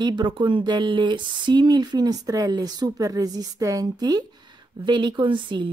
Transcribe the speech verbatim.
libro con delle simil finestrelle super resistenti, ve li consiglio.